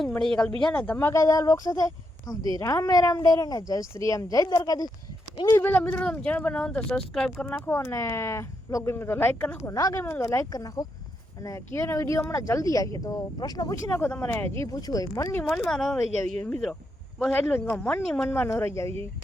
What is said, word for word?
મળીએ કાલ બીજાના ધમાકેદાર બ્લોગ સાથે. સુધી રામ રામ ડેરે ને જય શ્રી રામ જય દ્વારકાધીશ. એની પહેલાં મિત્રો તમે ચેનલ બનાવો તો સબસ્ક્રાઈબ કરી નાખો અને બ્લોગ ગમે તો લાઈક કરી નાખો, ના ગમે તો લાઈક કરી નાખો. અને ક્યુએનો વિડીયો હમણાં જલ્દી આવીએ તો પ્રશ્ન પૂછી નાખો, તમારે જે પૂછવું હોય મનની મનમાં ન રહી જવી જોઈએ મિત્રો. બસ એટલું જ કહું, મનની મનમાં ન રહી જવી જોઈએ.